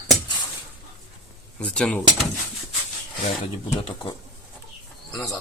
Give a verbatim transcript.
затягнули. Я тоді буду тако назад.